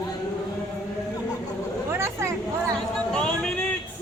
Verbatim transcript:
Four minutes.